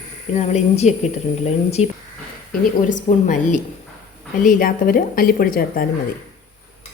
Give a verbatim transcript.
പിന്നെ നമ്മൾ ഇഞ്ചിയൊക്കെ ഇട്ടിട്ടുണ്ടല്ലോ, ഇഞ്ചി. ഇനി ഒരു സ്പൂൺ മല്ലി, മല്ലി ഇല്ലാത്തവർ മല്ലിപ്പൊടി ചേർത്താലും മതി.